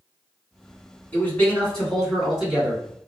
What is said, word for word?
It was big enough to hold her all together.